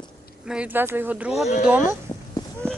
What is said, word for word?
Ми відвезли його друга додому.